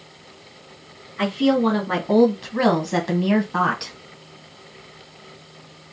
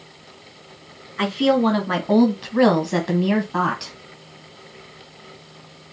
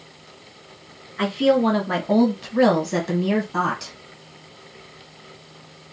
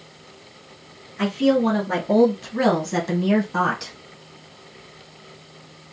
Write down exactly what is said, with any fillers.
I feel one of my old thrills at the mere thought.